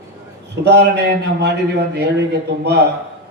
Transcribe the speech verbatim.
ಸುಧಾರಣೆಯನ್ನು ಮಾಡಿದ್ದೀವಿ ಅಂತ ಹೇಳಲಿಕ್ಕೆ ತುಂಬ